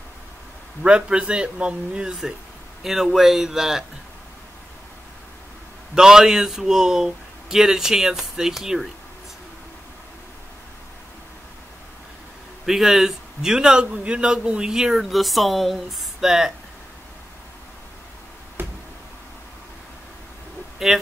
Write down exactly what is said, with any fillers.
represent my music in a way that the audience will get a chance to hear it. Because you're not, you're not going to hear the songs that